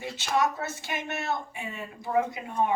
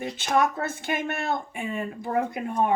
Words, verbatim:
the chakras came out and a broken heart.